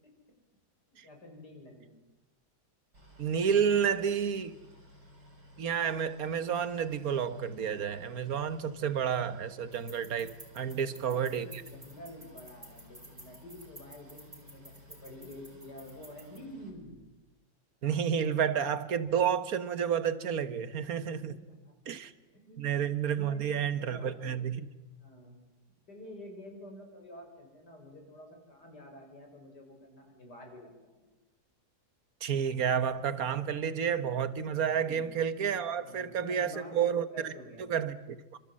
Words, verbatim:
या फिर नील नदी। नील नदी या अमेजोन नदी को लॉक कर दिया जाए। अमेजोन सबसे बड़ा ऐसा जंगल टाइप अनडिस्कवर्ड अरे एरिया। जंगल बड़ा है लेकिन नदी तो भाई विश्व में सबसे बड़ी एक ही है और वो है नील। नील, बट आपके दो ऑप्शन मुझे बहुत अच्छे लगे। नरेंद्र मोदी एंड राहुल गांधी। हाँ, चलिए ये गेम को हम लोग कभी और खेलते हैं ना, मुझे थोड़ा सा काम याद आ गया है तो मुझे वो करना अनिवार्य लगता है। ठीक है, अब आपका काम कर लीजिए। बहुत ही मजा आया गेम खेल के, और फिर कभी मैं ऐसे बात बोर होते कल रहेंगे तो करूंगा। कर दीजिए।